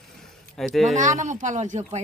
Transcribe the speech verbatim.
అయితే